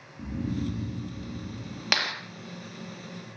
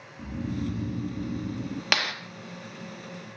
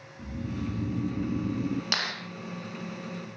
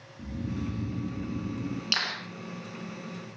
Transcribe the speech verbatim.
(no speech)